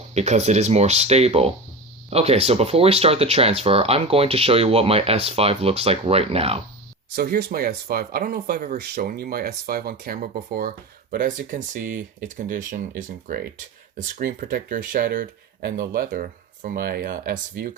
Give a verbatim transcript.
because it is more stable. Okay, so before we start the transfer, I'm going to show you what my S five looks like right now. So here's my S five. I don't know if I've ever shown you my S five on camera before, but as you can see, its condition isn't great. The screen protector is shattered, and the leather from my uh, S View